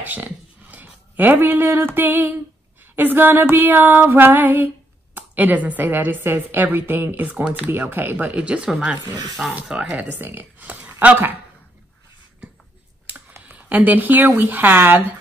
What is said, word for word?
action. Every little thing is gonna be all right. It doesn't say that. It says everything is going to be okay. But it just reminds me of the song, so I had to sing it. Okay. And then here we have